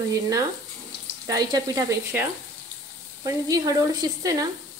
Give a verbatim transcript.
यांना डाळीच्या पिठापेक्षा, पण जी हळूहळू शिजते ना